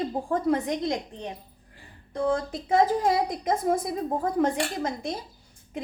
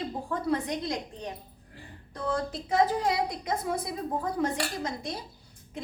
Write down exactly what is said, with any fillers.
बहुत मज़े की लगती है। तो टिक्का जो है, टिक्का समोसे भी बहुत मज़े के बनते हैं।